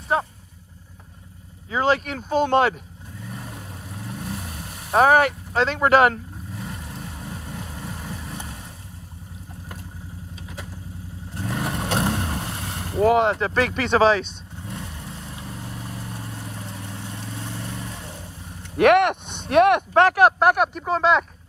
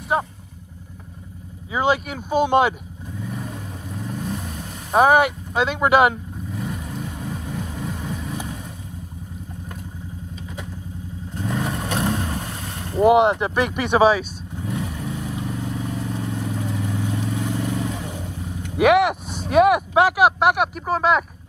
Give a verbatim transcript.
Stop. You're like in full mud. All right, I think we're done. Whoa, that's a big piece of ice. Yes, yes, back up, back up, keep going back.